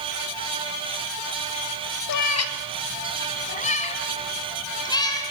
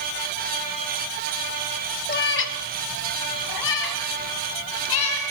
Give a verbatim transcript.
(no speech)